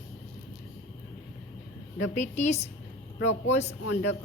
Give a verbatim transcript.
The British proposed on the